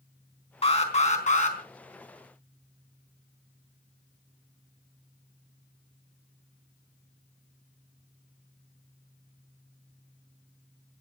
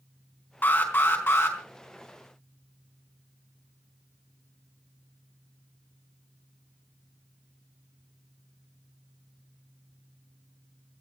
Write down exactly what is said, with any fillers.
(no speech)